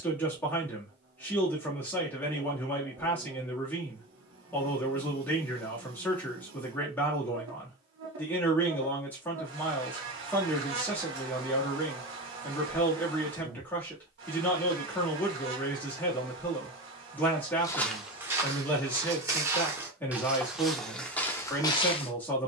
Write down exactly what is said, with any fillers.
stood just behind him, shielded from the sight of anyone who might be passing in the ravine, although there was little danger now from searchers with a great battle going on. The inner ring along its front of miles thundered incessantly on the outer ring, and repelled every attempt to crush it. He did not know that Colonel Woodville raised his head on the pillow, glanced after him, and then let his head sink back and his eyes close again, for any sentinel saw the